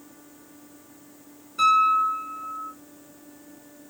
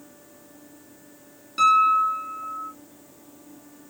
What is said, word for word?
(no speech)